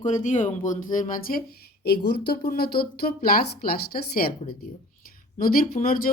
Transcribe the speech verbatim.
করে দিও এবং বন্ধুদের মাঝে এই গুরুত্বপূর্ণ তথ্য প্লাস ক্লাসটা শেয়ার করে দিও। নদীর পুনর্যোগ